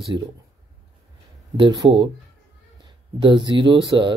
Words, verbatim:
zero. Therefore, the zeros are